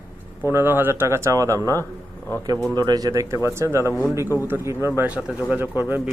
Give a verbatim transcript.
পনেরো হাজার টাকা চাওয়া দাম না। ওকে বন্ধুরা, এই যে দেখতে পাচ্ছেন, যারা মুন্ডি কবুতর কিনবেন ভাইয়ের সাথে যোগাযোগ করবেন।